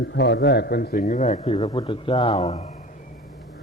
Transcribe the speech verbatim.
ข้อแรกเป็นสิ่งแรกที่พระพุทธเจ้า